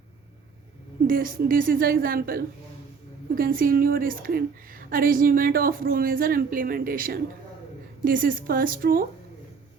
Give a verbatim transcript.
This this is the example you can see in your screen. Arrangement of row measure implementation. This is first row,